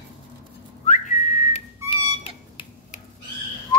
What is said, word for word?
(no speech)